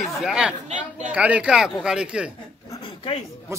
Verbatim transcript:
Kaleka ako kaleke.